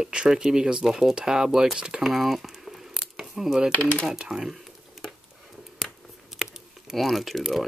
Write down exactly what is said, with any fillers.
bit tricky because the whole tab likes to come out. Oh, but I didn't that time. I wanted to, though, I